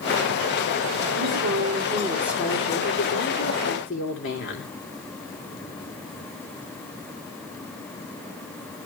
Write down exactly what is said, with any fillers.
What's wrong with you, Star Trooper? Did that affect the old man?